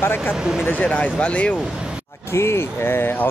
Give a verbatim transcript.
Paracatu, Minas Gerais. Valeu! Aqui é